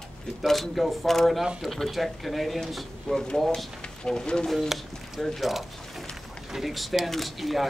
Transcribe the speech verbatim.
It doesn't go far enough to protect Canadians who have lost or will lose their jobs. It extends E I